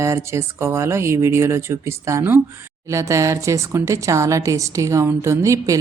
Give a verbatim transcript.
తయారు చేసుకోవాలో ఈ వీడియోలో చూపిస్తాను. ఇలా తయారు చేసుకుంటే చాలా టేస్టీగా ఉంటుంది.